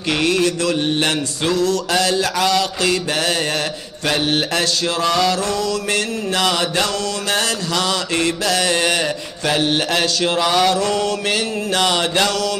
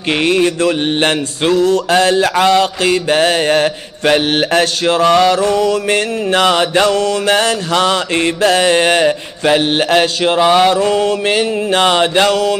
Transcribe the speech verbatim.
كي ذلا سوء العاقبة فالأشرار منا دوما هائبة فالأشرار منا دوما